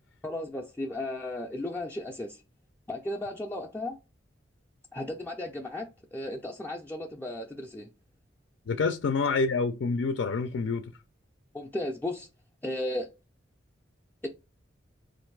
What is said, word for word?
خلاص بس يبقى اللغه شيء اساسي. بعد كده بقى ان شاء الله وقتها هتقدم عادي على الجامعات. آه، انت اصلا عايز ان شاء الله تبقى تدرس ايه؟ ذكاء اصطناعي او كمبيوتر، علوم كمبيوتر. ممتاز. بص، آه،